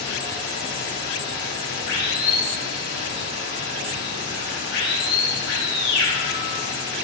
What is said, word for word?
(no speech)